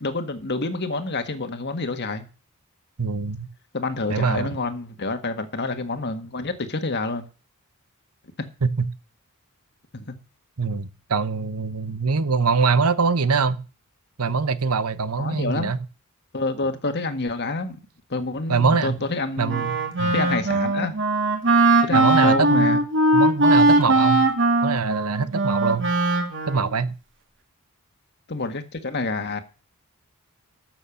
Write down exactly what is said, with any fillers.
đâu có đâu biết mấy cái món gà chiên bột là cái món gì đâu trời. Ừ. Tôi ăn thử Nếu trời ơi, mà nó ngon, phải, phải, phải, phải nói là cái món mà ngon nhất từ trước tới giờ luôn. ừ. Còn nếu còn ngoài món đó có món gì nữa không? Ngoài món gà chân bò này còn món Có nhiều gì lắm. nữa? Tôi tôi tôi thích ăn nhiều cái lắm. Tôi Ngoài muốn món nào? tôi tôi thích ăn Làm thích ăn hải sản á. Tôi thích là ăn món nào là tấu top nè. món món nào là top một không? Món nào là, là thích top một luôn? Top một ấy. Tôi một chắc chắc chắn là gà